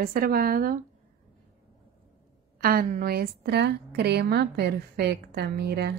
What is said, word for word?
reservado a nuestra crema perfecta. Mira,